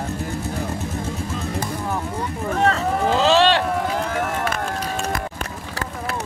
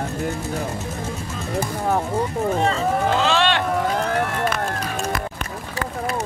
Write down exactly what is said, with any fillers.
Ako.